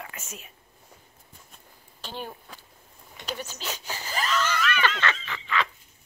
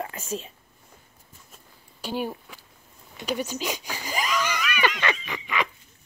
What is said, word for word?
I see it. Can you give it to me?